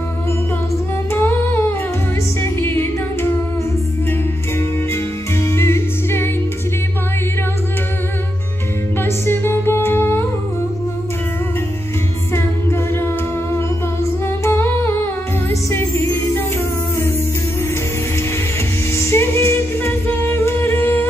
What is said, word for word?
Şehit mezarları